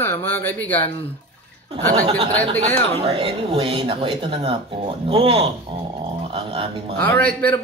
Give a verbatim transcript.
Mga kaibigan, ang nag-trending ngayon. Anyway, nako, ito na nga po. No? Oo. Oo, ang aming mga... Alright, pero